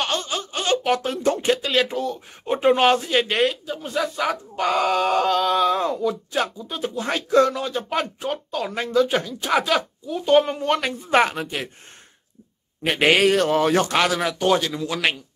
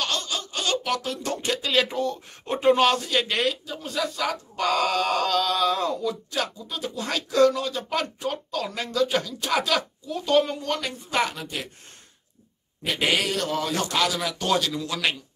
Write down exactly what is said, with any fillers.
bỏ từng thông kết liệt ô ô tô nó gì đấy chúng sẽ sát ba ô chắc cũng tôi cũng hay cơ nóจะปั้นจดต่อนั่งแล้วจะเห็นชาติกูตัวมันม้วนนั่งสะนั่นเจเนี่ยเดี๋ยวอยากการนะตัวจะม้วนนั่ง